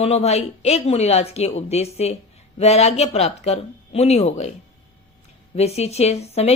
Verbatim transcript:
दोनों भाई एक मुनिराज के उपदेश से वैराग्य प्राप्त कर मुनि हो गए। वे शिष्य समय